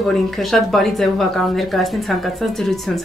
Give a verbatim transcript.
որ ինքը շատ բարի ձևով ակարում ներկայացնի ցանկացած դրություն,